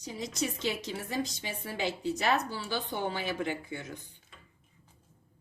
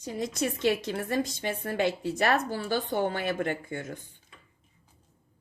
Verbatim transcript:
Şimdi cheesecake'imizin pişmesini bekleyeceğiz. Bunu da soğumaya bırakıyoruz.